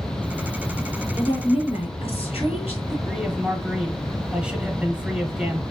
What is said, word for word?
And at midnight, a strange degree of margarine. I should have been free of gam.